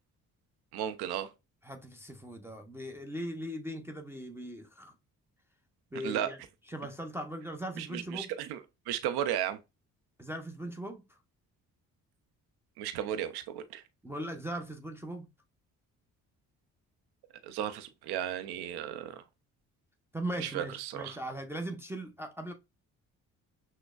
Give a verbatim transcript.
ممكن اه. حتى في السي فود اه بي... ليه ليه ايدين كده بي... بي... بي... لا يعني شبه سلطع برجر زي في مش سبونج مش مش بوب. ك- مش كابوريا يا عم. زي في سبونج بوب. مش كابوريا مش كابوريا. بقول لك زي في سبونج بوب. ظهر في اسم- يعني آه، طب مش ماشي فاكر ماشي ماشي الصراحة. على هادي لازم تشيل قبل.